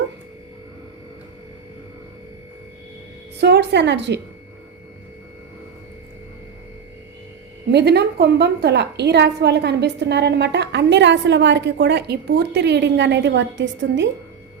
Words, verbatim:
Source energy. మిథునం, కుంభం, తుల ఈ రాశి వాళ్ళు కనిపిస్తున్నారనమాట. అన్ని రాశుల వారికి కూడా ఈ పూర్తి రీడింగ్ అనేది వర్తిస్తుంది.